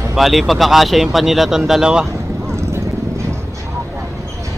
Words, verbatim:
Bali pagkakasya yung pa nila tong dalawa.